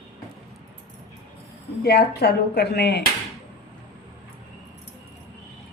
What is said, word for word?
Gas चालू करणे.